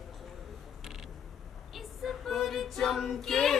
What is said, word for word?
इस पर चमके